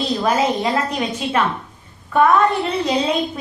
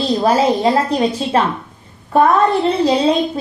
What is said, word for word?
வலை எல்லாத்தையும் வச்சிட்டான். காரிருள் எல்லை